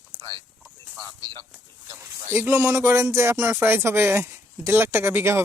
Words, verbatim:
এগুলো মনে করেন যে আপনার প্রাইস হবে দেড় লাখ টাকা বিঘা হবে।